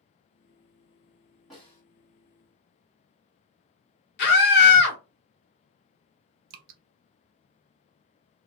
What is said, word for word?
(no speech)